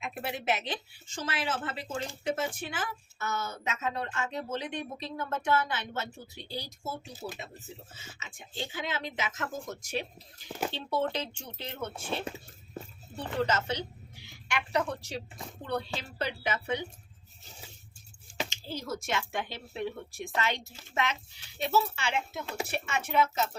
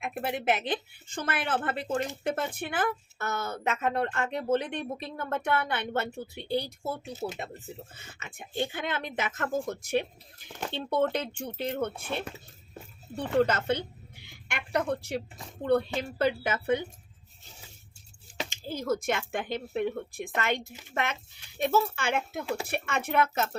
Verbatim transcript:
একেবারে ব্যাগে, সময়ের অভাবে করে উঠতে পারছি না। দেখানোর আগে বলে দিই বুকিং নাম্বারটা nine one two three eight four two four double zero. আচ্ছা, এখানে আমি দেখাবো হচ্ছে ইম্পোর্টেড জুটের হচ্ছে দুটো ডাফেল, একটা হচ্ছে পুরো হেম্পের ডাফেল, এই হচ্ছে একটা হেম্পের হচ্ছে সাইড ব্যাগ, এবং আর একটা হচ্ছে আজরাক কাপড়